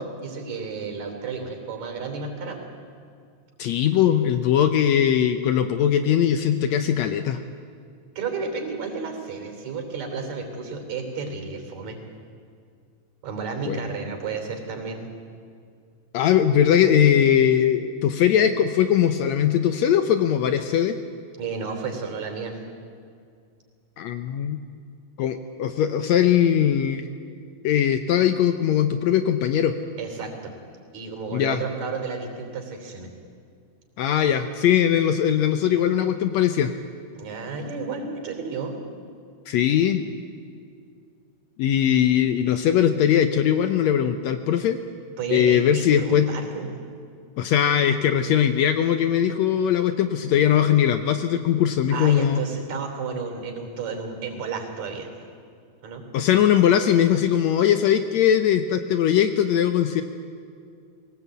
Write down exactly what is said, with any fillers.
Dice que el Austral igual es como más grande y más cara. Sí, po, el dúo que con lo poco que tiene yo siento que hace caleta. Creo que depende igual de la sede, sí, porque la Plaza Vespucio es terrible, fome. O en volar mi Bueno. carrera puede ser también. Ah, ¿verdad que eh, tu feria es co- fue como solamente tu sede o fue como varias sedes? Y no, fue solo la mía. Ah, con- o sea, o sea, el, eh, estaba ahí con- como con tus propios compañeros. Exacto. Y como con los otros Ya. cabros de las distintas secciones. Ah, ya. Sí, el de, los- el de nosotros igual una cuestión parecida. Ya, ya, igual, entretenido. Sí. Y, y no sé, pero estaría de choro igual, no le pregunté al profe. Podría eh, ver si después. preguntar, po. O sea, es que recién hoy día como que me dijo la cuestión, pues si todavía no bajan ni las bases del concurso. A mí Ah, ya, como. entonces estamos como en un, en un, todo, en un, en volá todavía, ¿o no? O sea, en un embolazo y me dijo así como, oye, ¿sabéis qué? Está este proyecto, te debo considerar.